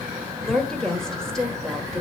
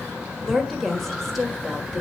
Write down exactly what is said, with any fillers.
Lord De Guest still felt that